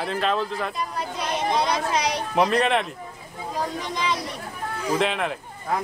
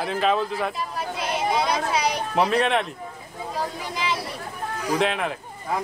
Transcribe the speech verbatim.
आर्यन काय बोलतोस आज? मम्मी का नाही आली? उद्या येणार आहे.